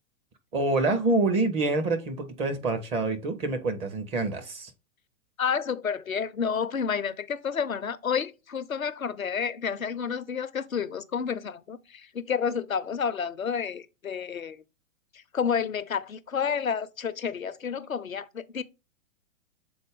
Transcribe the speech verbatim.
Hola Juli, bien, por aquí un poquito desparchado. ¿Y tú qué me cuentas? ¿En qué andas? Ah, súper bien. No, pues imagínate que esta semana, hoy justo me acordé de, de hace algunos días que estuvimos conversando y que resultamos hablando de, de como el mecatico de las chocherías que uno comía. De- di-